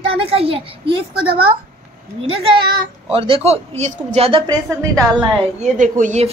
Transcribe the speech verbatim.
में कहिए ये इसको दबाओ, मिल गया। और देखो ये इसको ज्यादा प्रेशर नहीं डालना है, ये देखो ये